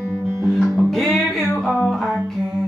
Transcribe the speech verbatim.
I'll give you all I can.